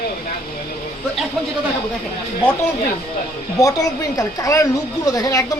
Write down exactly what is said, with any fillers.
তো এখন যেটা দেখাবো দেখেন bottle green, bottle green colour, colour লুকগুলো দেখেন একদম